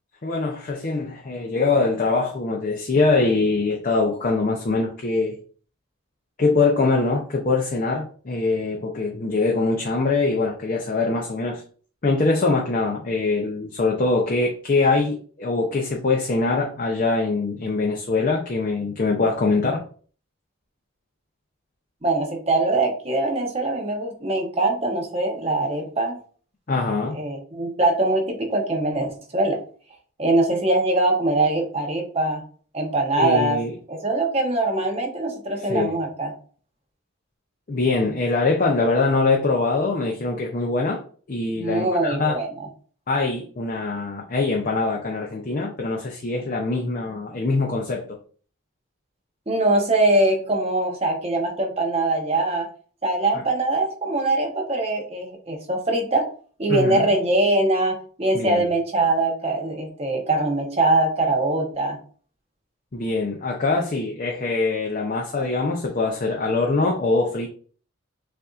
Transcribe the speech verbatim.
Bueno, recién eh, llegaba del trabajo, como te decía, y estaba buscando más o menos qué, qué poder comer, ¿no? Qué poder cenar, eh, porque llegué con mucha hambre y bueno, quería saber más o menos. Me interesó más que nada, eh, sobre todo qué, qué hay o qué se puede cenar allá en, en Venezuela, que me, que me puedas comentar. Bueno, si te hablo de aquí de Venezuela, a mí me gusta, me encanta, no sé, la arepa, Ajá. eh, un plato muy típico aquí en Venezuela. Eh, no sé si has llegado a comer are- arepa, empanadas, Eh, eso es lo que normalmente nosotros cenamos sí. acá. Bien, el arepa la verdad no la he probado, me dijeron que es muy buena y la Muy empanada. buena. Hay una, hay empanada acá en Argentina, pero no sé si es la misma, el mismo concepto. No sé cómo, o sea, qué llamas tu empanada ya. O sea, la Ah, empanada es como una arepa, pero es, es sofrita y viene ujú. rellena, bien sea de Bien, mechada, ca- este, carne mechada, caraota. bien. Acá sí, es eh, la masa, digamos, se puede hacer al horno o frita.